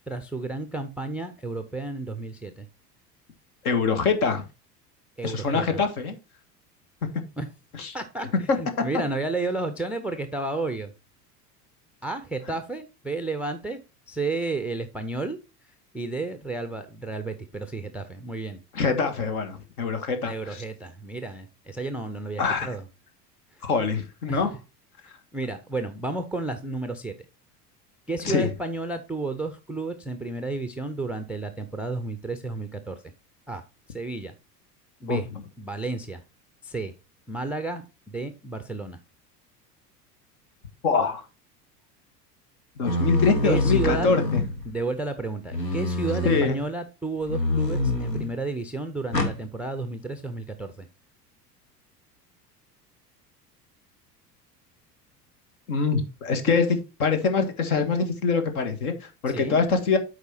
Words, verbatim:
tras su gran campaña europea en dos mil siete? Eurojeta. Eso suena a Getafe, ¿eh? Mira, no había leído las opciones porque estaba obvio. A, Getafe, B, Levante, C, el Español y D, Real, Real Betis. Pero sí, Getafe, muy bien. Getafe, bueno, Eurojeta. Eurojeta, mira, esa yo no, no lo había escuchado. Jolín, ¿no? Mira, bueno, vamos con la número siete. ¿Qué ciudad sí. española tuvo dos clubes en primera división durante la temporada dos mil trece dos mil catorce? A, Sevilla, B, oh. Valencia, C, Málaga, D, Barcelona. Wow. dos mil trece dos mil catorce. De vuelta a la pregunta. ¿Qué ciudad sí. española tuvo dos clubes en primera división durante la temporada dos mil trece dos mil catorce? Mm, es que es, parece más, o sea, es más difícil de lo que parece, ¿eh? Porque ¿sí? todas estas ciudades